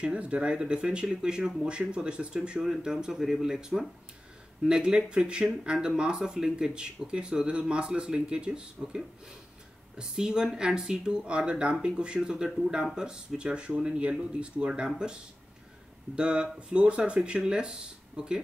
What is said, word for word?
is derive the differential equation of motion for the system shown in terms of variable x one. Neglect friction and the mass of linkage. Okay, so this is massless linkages. Okay, C one and C two are the damping coefficients of the two dampers, which are shown in yellow. These two are dampers. The floors are frictionless. Okay,